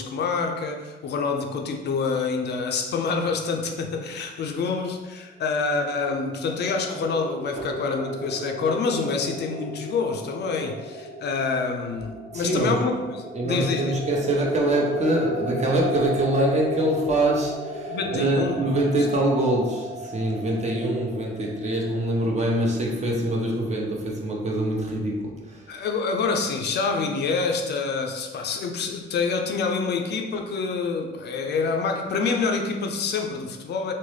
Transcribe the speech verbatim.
que marca, o Ronaldo continua ainda a spamar bastante os golos. Uh, portanto, eu acho que o Ronaldo vai ficar claramente com esse recorde, mas o Messi tem muitos golos também. Uh, mas Sim, também há uma coisa. E não podemos esquecer daquela época, daquela época, daquele ano em que ele faz noventa e tal golos. Sim, noventa e um, noventa e três, não me lembro bem, mas sei que foi acima dos noventa, foi assim uma coisa muito ridícula. Agora sim, Xavi, Iniesta, eu, eu tinha ali uma equipa que era a, para mim a melhor equipa de sempre do futebol.